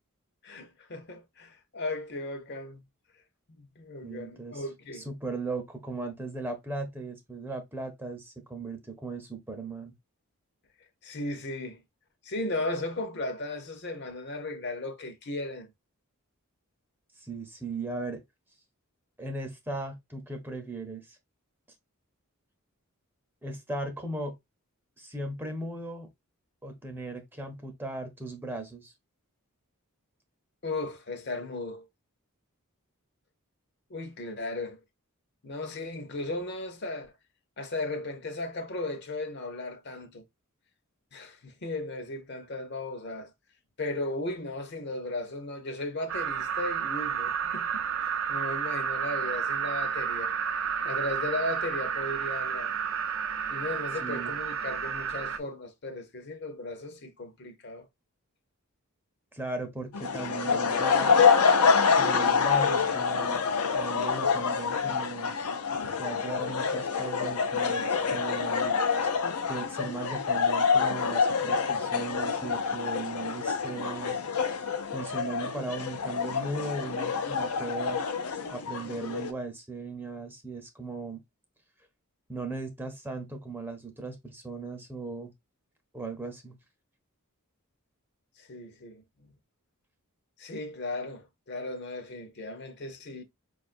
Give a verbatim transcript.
Ah, qué bacán, qué Y bacán. entonces, Ok. súper loco, como antes de la plata y después de la plata se convirtió como en Superman. Sí, sí. Sí, no, eso con plata, eso se mandan a arreglar lo que quieren. Sí, sí, a ver, en esta, ¿tú qué prefieres? ¿Estar como siempre mudo o tener que amputar tus brazos? Uf, estar mudo. Uy, claro. No, sí, incluso uno hasta, hasta de repente saca provecho de no hablar tanto y de no decir tantas babosadas. Pero, uy, no, sin los brazos no. Yo soy baterista y, uy, no. No me imagino la vida sin la batería. A través de la batería podría hablar. Y no, no se puede Sí, comunicar de muchas formas, pero es que sin los brazos sí complicado. claro, porque también ya sin los brazos, como a uno le tendrían como que ayudar en muchas cosas, como que, que ser más dependiente de las otras personas y de que él esté funcionando para uno. En cambio, mudo, uno como puede aprender lengua de señas y es como no necesitas tanto como a las otras personas o, o algo así. Sí, sí. Sí, claro, claro, no, definitivamente sí.